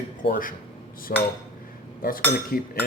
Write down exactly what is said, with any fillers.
portion. So that's going to keep